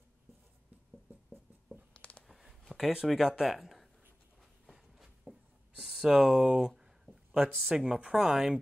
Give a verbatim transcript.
Okay, so we got that. So let's sigma prime